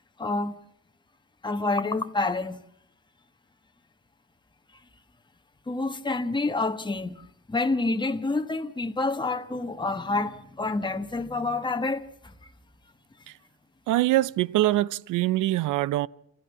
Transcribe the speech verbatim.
uh, avoidance balance. Tools can be a change when needed. Do you think people are too uh, hard on themselves about habits? Ah, yes, people are extremely hard on